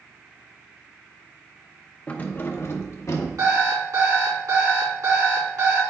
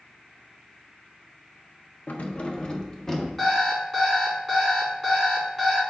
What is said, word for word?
(no speech)